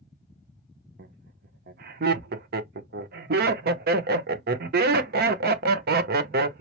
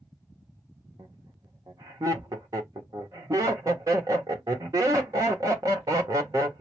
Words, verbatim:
(no speech)